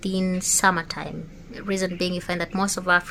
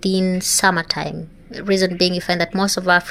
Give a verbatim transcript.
in summertime. The reason being, you find that most of our